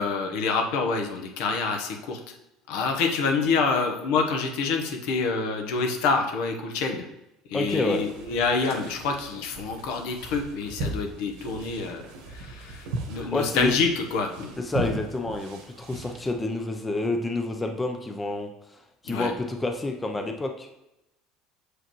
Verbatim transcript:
Euh, et les rappeurs, ouais, ils ont des carrières assez courtes. Alors après, tu vas me dire, euh, moi quand j'étais jeune, c'était euh, Joey Star, tu vois, et Cool Chain. Et, okay, ouais. et I A M, je crois qu'ils font encore des trucs, mais ça doit être des tournées euh, nostalgiques, quoi. C'est ça, exactement. Ils vont plus trop sortir des nouveaux, euh, des nouveaux albums qui vont, qui vont ouais. un peu tout casser, comme à l'époque.